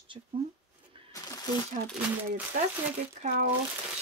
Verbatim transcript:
Ich habe ihm ja jetzt das hier gekauft.